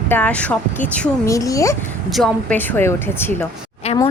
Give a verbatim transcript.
সব কিছু মিলিয়ে জম্পেশ হয়ে উঠেছিল। এমন